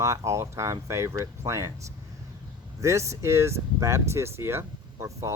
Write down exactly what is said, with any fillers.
My all-time favorite plants. This is Baptisia, or fall